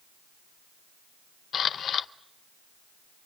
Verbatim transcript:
(no speech)